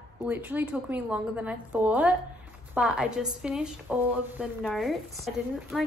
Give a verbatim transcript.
literally took me longer than I thought, but I just finished all of the notes. I didn't like